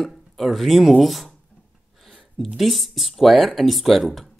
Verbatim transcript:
remove this square and square root.